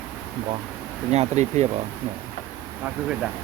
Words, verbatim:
บ่สัญญาตรีเพียบเหรอน่าคือเห็ดดัง